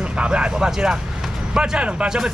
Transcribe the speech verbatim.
打不来，我把这啦，把这两把什么？